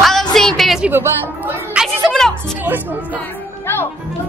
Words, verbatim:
I love seeing famous people, but I see someone else. Let's go, let's go, let's go. No.